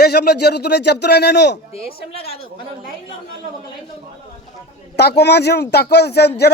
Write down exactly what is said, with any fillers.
దేశంలో జరుగుతున్నాయి చెప్తున్నా నేను. తక్కువ మనిషి తక్కువ